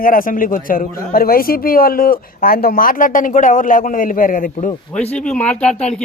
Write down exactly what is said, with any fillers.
గారు అసెంబ్లీకి వచ్చారు, మరి వైసీపీ వాళ్ళు ఆయనతో మాట్లాడటానికి కూడా ఎవరు లేకుండా వెళ్ళిపోయారు కదా. ఇప్పుడు వైసీపీ మాట్లాడటానికి